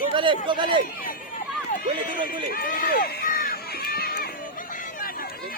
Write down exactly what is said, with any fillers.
Go kali, go kali. Guli turun, guli, guli turun.